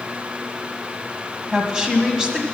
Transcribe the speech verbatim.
Helped she reach the